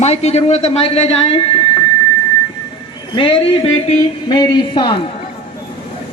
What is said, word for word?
Mic की जरूरत है, माइक ले जाएं। मेरी बेटी मेरी शान।